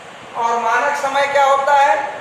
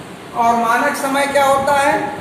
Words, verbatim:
और मानक समय क्या होता है?